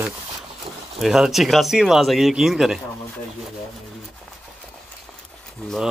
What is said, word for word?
यार अच्छी खासी आवाज आई, यकीन करें।